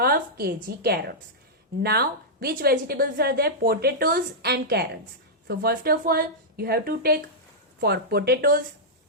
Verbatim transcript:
half kg carrots. Now, which vegetables are there? Potatoes and carrots. So, first of all, you have to take for potatoes,